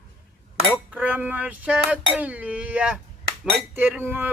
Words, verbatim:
Lokram sa tulia, may termo